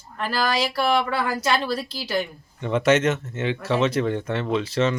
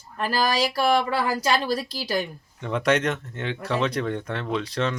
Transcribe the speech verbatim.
અને એક આપણે હંચાનું બધું કીટ આવ્યું બતાવી દો એ ખબર છે પછી તમે બોલશો